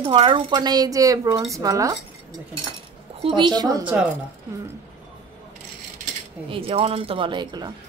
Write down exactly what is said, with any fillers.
ধরার উপর নেই এই যে ব্রোঞ্জ वाला দেখেন খুবই সুন্দর হুম এই যে অনন্ত वाला এগুলো